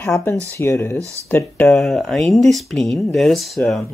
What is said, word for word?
happens here is that uh, in the spleen there is uh,